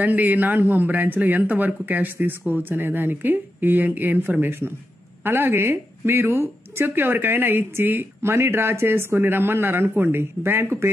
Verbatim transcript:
అండి non home బ్రాంచ్లో ఎంతవరకు క్యాష్ తీసుకోవచ్చు అనే దానికి ఈ ఇన్ఫర్మేషన్. అలాగే మీరు చెక్ ఎవరికైనా ఇచ్చి మనీ డ్రా చేసుకుని రమ్మన్నారు అనుకోండి, బ్యాంకు